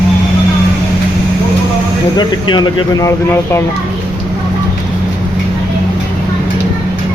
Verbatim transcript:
ਇੱਧਰ ਟਿੱਕੀਆਂ ਲੱਗੇ ਪਏ ਨਾਲ ਦੀ ਨਾਲ ਤਲਣ।